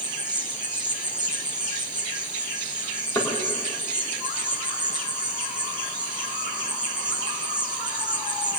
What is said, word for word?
(no speech)